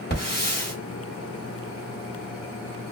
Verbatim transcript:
(no speech)